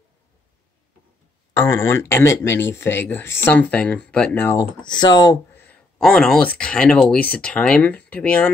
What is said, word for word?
I don't know, an Emmett minifig, something, but no. So, all in all, it's kind of a waste of time, to be honest.